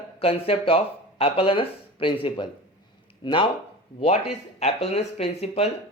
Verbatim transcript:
concept of Apollonus principle. Now, what is Apollonus principle